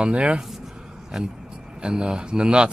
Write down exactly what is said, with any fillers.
on there, and and the, the nut